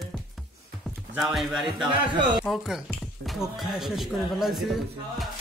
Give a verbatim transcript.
জামাই বাড়ি দাও ওকে ও খায় শেষ করে ফেলাইছি